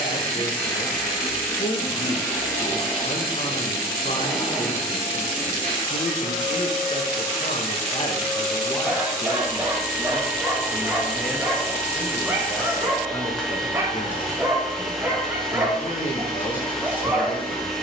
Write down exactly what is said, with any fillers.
Therefore, point B is uncommonly fine radiation exchanging in its spectrotron with atoms of a wide therapeutic spectrum in the command of singular vast unobserved dimness. In the helium globe, starting from